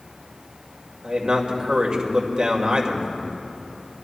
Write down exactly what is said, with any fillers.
I had not the courage to look down either.